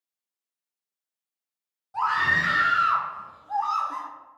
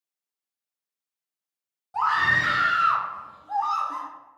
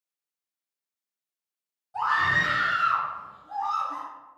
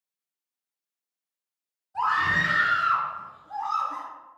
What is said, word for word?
(no speech)